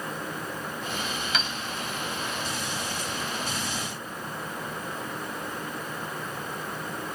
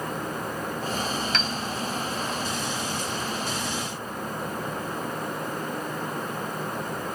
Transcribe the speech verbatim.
(no speech)